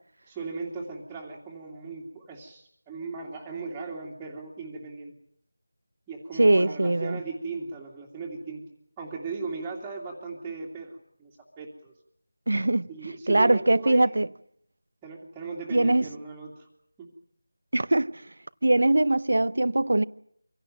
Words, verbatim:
su elemento central. Es como muy, es, es, más, es muy raro ver un perro independiente. Y es como Sí, la sí, relación es distinta, la relación es distinta. Aunque te digo, mi gata es bastante perro en ese aspecto. Si, si yo claro, no es que estoy, fíjate, ten- tenemos dependencia el tienes, uno del otro. tienes demasiado tiempo con ella.